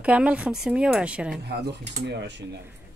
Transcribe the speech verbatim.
كامل خمسمية وعشرين. هذا خمسمية وعشرين يعني.